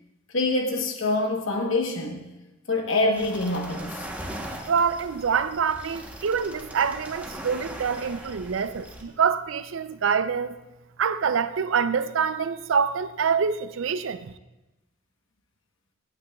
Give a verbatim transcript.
creates a strong foundation for everyday happiness. While in joint families, even disagreements slowly turn into lessons because patience, guidance, and collective understanding soften every situation.